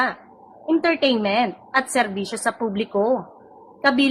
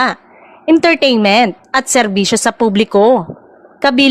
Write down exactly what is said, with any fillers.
entertainment at serbisyo sa publiko. Kabilang